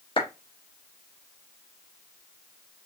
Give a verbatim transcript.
(no speech)